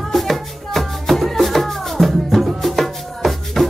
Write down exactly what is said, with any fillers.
(no speech)